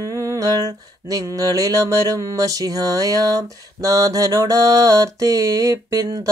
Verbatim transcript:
നിങ്ങളിലമരും മശിഹായാം നാഥനോടാർത്തി പിൻ